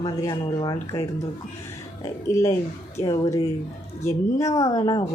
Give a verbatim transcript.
மாதிரியான ஒரு வாழ்க்கை இருந்திருக்கும். இல்லை ஒரு என்னவா வேணால்